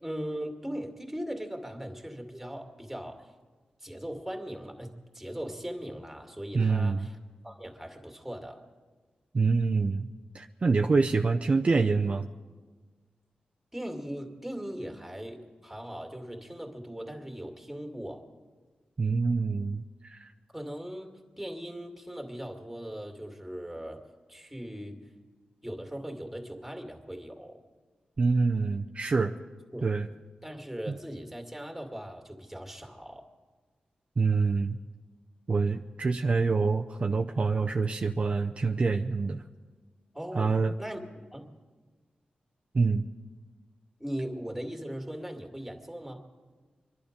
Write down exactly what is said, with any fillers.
嗯，对，D J 的这个版本确实比较比较节奏欢明吧，呃节奏鲜明吧，所以它嗯方面还是不错的。嗯，那你会喜欢听电音吗？电音电音也还还好，就是听的不多，但是有听过。嗯可能电音听的比较多的，就是去有的时候有的酒吧里边会有，嗯，是，对，但是自己在家的话就比较少。嗯，我之前有很多朋友是喜欢听电音的，哦，他，那你呢？嗯，你我的意思是说，那你会演奏吗？